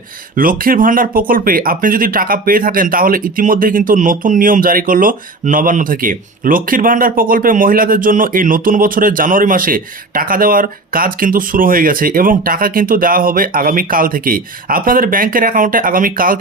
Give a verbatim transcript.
লক্ষ্মীর ভাণ্ডার প্রকল্পে আপনি যদি টাকা পেয়ে থাকেন তাহলে ইতিমধ্যে কিন্তু নতুন নিয়ম জারি করলো নবান্ন থেকে। লক্ষ্মীর ভাণ্ডার প্রকল্পে মহিলাদের জন্য এই নতুন বছরের জানুয়ারি মাসে টাকা দেওয়ার কাজ কিন্তু শুরু হয়ে গেছে এবং টাকা কিন্তু দেওয়া হবে আগামী কাল থেকেই। আপনাদের ব্যাংকের অ্যাকাউন্টে আগামী কাল